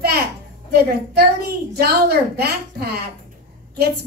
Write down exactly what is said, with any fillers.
fact that a thirty dollar backpack gets